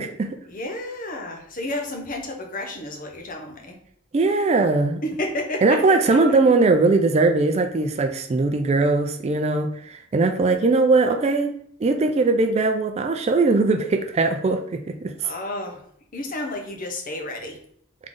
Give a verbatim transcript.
Yeah. So you have some pent-up aggression is what you're telling me. Yeah. And I feel like some of them on there really deserve it. It's like these like snooty girls, you know? And I feel like, you know what? Okay, you think you're the big bad wolf. I'll show you who the big bad wolf is. Oh, you sound like you just stay ready.